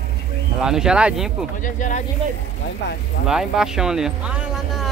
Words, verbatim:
Lá no geradinho, pô. Onde é geradinho, velho? Lá embaixo. Lá, lá embaixo ali. Ah, lá na...